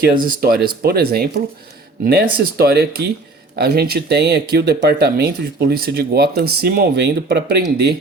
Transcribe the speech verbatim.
que as histórias. Por exemplo, nessa história aqui, a gente tem aqui o departamento de polícia de Gotham se movendo para prender